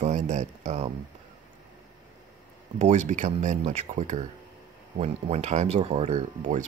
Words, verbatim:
find that um, boys become men much quicker. When when times are harder, boys